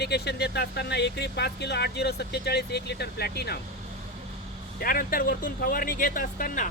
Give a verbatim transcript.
Application देत असताना एकरी पाच किलो आठ झिरो सत्तेचाळीस एक लिटर प्लॅटिनम. त्यानंतर वरतून फवारणी घेत असताना